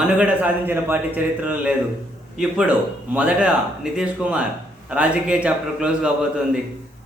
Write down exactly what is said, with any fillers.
మనుగడ సాధించిన పార్టీ చరిత్రలో లేదు. ఇప్పుడు మొదట నితీష్ కుమార్ రాజకీయ చాప్టర్ క్లోజ్ కాబోతుంది.